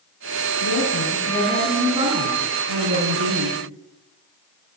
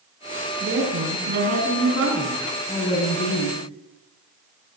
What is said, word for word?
Therefore, there has to be a problem, or will there be?